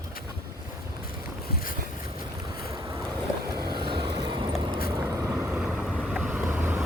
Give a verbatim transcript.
(no speech)